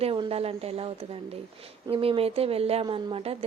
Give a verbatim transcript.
ఉండాలంటే ఎలా అవుతుందండి. ఇంక మేమైతే వెళ్ళామన్నమాట.